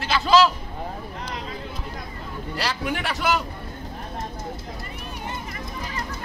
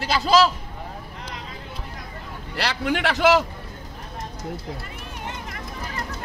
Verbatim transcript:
আসো এক মিনিট আসো